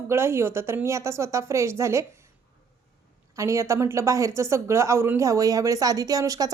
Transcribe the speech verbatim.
सगळंही होतं. तर मी आता स्वतः फ्रेश झाले आणि आता म्हटलं बाहेरचं सगळं आवरून घ्यावं. ह्यावेळेस आदिती अनुष्काचा